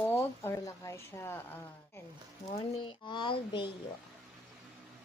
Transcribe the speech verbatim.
Og or lakay siya uh, ngoni al bayo.